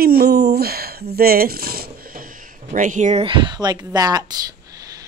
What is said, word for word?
Move this right here like that.